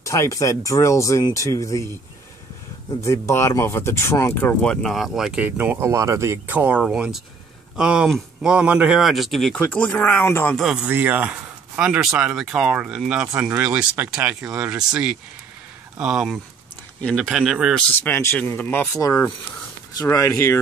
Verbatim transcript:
type that drills into the the bottom of it, the trunk or whatnot, like a, a lot of the car ones. Um, while I'm under here, I just give you a quick look around on of the uh, underside of the car. There's nothing really spectacular to see. Um, independent rear suspension, the muffler is right here.